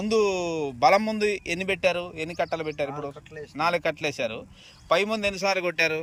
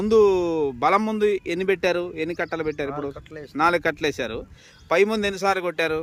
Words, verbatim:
ముందు బలం ముందు ఎన్ని పెట్టారు, ఎన్ని కట్టలు పెట్టారు? ఇప్పుడు నాలుగు కట్టలు వేసారు. పై ముందు ఎన్నిసార్లు కొట్టారు?